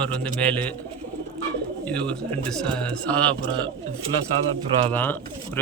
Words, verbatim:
அவர் வந்து மேலு. இது ஒரு ரெண்டு சா சாதா புறா, ஃபுல்லாக சாதா புறா தான். ஒரு